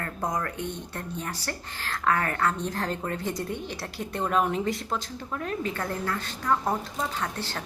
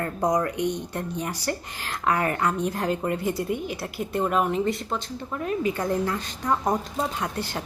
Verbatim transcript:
বর এইটা নিয়ে আসে আর আমি এভাবে করে ভেজে দিই। এটা খেতে ওরা অনেক বেশি পছন্দ করে, বিকালের নাস্তা অথবা ভাতের সাথে